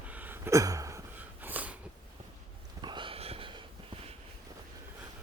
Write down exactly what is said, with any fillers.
(no speech)